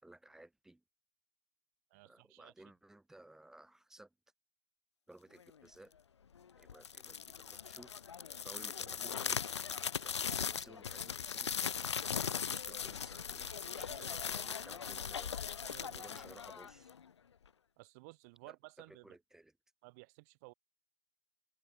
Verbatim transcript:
قال لك عادي. آه، آه، خش وبعدين خش انت حسبت ضربة الجزاء، يبقى يبقى يبقى تاخد شوط فاول من تسعين اصل بص الفار مثلا الجول التالت ما بيحسبش فاول.